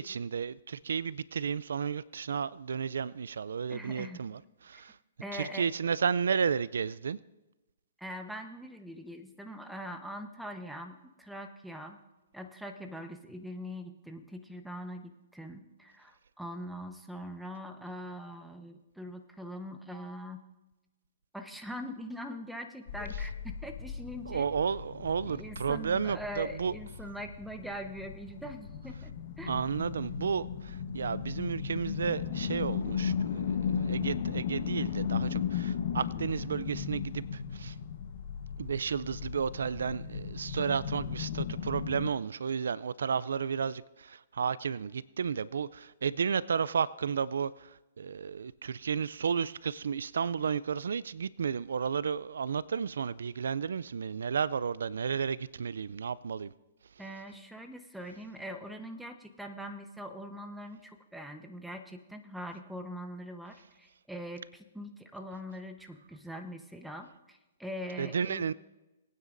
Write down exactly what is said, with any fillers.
içinde Türkiye'yi bir bitireyim, sonra yurt dışına döneceğim inşallah. Öyle bir niyetim var. Ee, Türkiye evet, içinde sen nereleri gezdin? e, ben nereleri gezdim? Ee, Antalya, Trakya, ya Trakya bölgesi, Edirne'ye gittim, Tekirdağ'a gittim. Ondan sonra eee, dur bakalım. eee, bak şu an inan gerçekten O, düşününce ol- olur, problem insanın yok da eee, bu insanın aklına gelmiyor birden. anladım. Bu ya bizim ülkemizde şey olmuş. Ege Ege değil de daha çok Akdeniz bölgesine gidip beş yıldızlı bir otelden e, story atmak bir statü problemi olmuş. O yüzden o tarafları birazcık hakimim. Gittim de bu Edirne tarafı hakkında bu e, Türkiye'nin sol üst kısmı İstanbul'dan yukarısına hiç gitmedim. Oraları anlatır mısın bana? Bilgilendirir misin beni? Neler var orada? Nerelere gitmeliyim? Ne yapmalıyım? Ee, şöyle söyleyeyim, e, oranın gerçekten ben mesela ormanlarını çok beğendim. Gerçekten harika ormanları var. E, piknik alanları çok güzel mesela. E, Edirne'nin